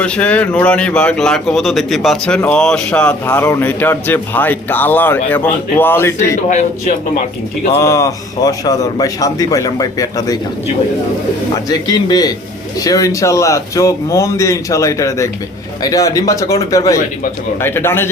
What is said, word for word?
নুরানি বাঘ লাখ কবুতর দেখতে পাচ্ছেন, অসাধারণ। এটার যে ভাই কালার এবং কোয়ালিটি ভাই হচ্ছে আপনার মার্কিং, ঠিক আছে? অসাধারণ ভাই, শান্তি পাইলাম ভাই পেটটা দেখে। জি ভাই। আর যে কিনবে সেও ইনশাআল্লাহ চোখ মন দিয়ে ইনশাআল্লাহ এটা দেখবে। এটা ডিম বাচ্চা করবে পেয়ার ভাই? এটা ডানে